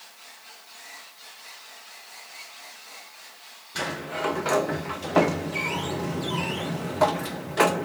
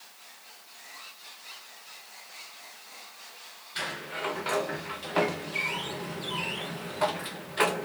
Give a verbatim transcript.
(no speech)